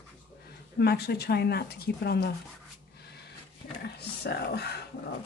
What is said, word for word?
I'm actually trying not to keep it on the here. So what I'll